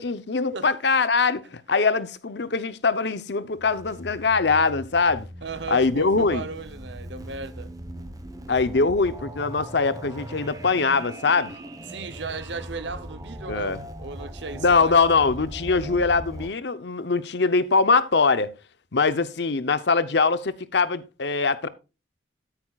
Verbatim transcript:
rindo pra caralho. Aí ela descobriu que a gente tava lá em cima por causa das gargalhadas, sabe? Uhum, aí deu ruim. Barulho, né? Aí deu merda. Aí deu ruim, porque na nossa época a gente ainda apanhava, sabe? Sim, já, já ajoelhava no milho é. ou, ou não tinha isso? Não, não, não. Não tinha ajoelhado no milho, não tinha nem palmatória. Mas assim, na sala de aula você ficava é, atrás